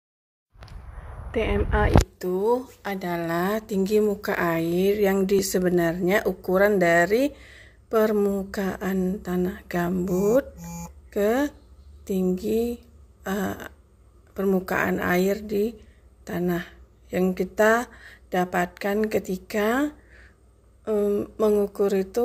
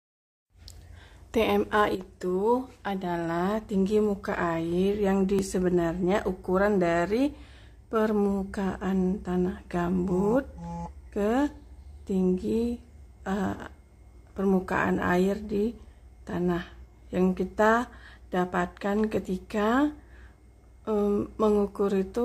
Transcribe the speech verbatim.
T M A itu adalah tinggi muka air yang di sebenarnya ukuran dari permukaan tanah gambut ke tinggi uh, permukaan air di tanah yang kita dapatkan ketika um, mengukur itu